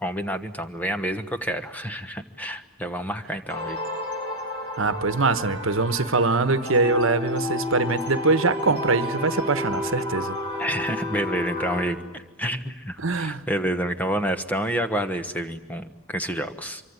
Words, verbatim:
Combinado então, venha mesmo que eu quero. Já vamos marcar então, amigo. Ah, pois massa, amigo. Pois vamos se falando que aí eu levo e você experimenta e depois já compra aí, você vai se apaixonar, certeza. Beleza, então, amigo. Beleza, amigo. Então vou nessa. Então, e aguarda aí você vir com, com esses jogos.